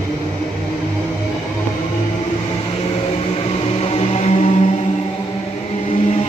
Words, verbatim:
(no speech)